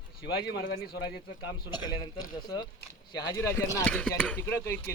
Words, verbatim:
शिवाजी महाराजांनी स्वराज्याचं काम सुरू केल्यानंतर जसं शहाजीराजांना आदिलशहाने तिकडं कैद केलं